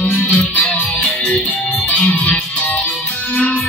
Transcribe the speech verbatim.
(no speech)